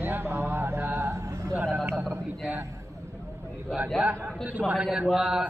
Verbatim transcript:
bahwa ada itu ada kata tertibnya. Itu aja. Itu cuma hanya dua